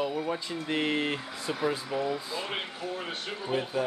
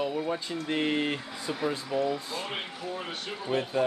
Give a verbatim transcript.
We're watching the Super Bowls with uh,